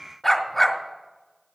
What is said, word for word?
(no speech)